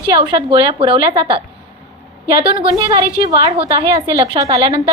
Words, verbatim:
ची औषध गोळ्या पुरवल्या जातात. यातून गुन्हेगारीची वाढ होत आहे असे लक्षात आल्यानंतर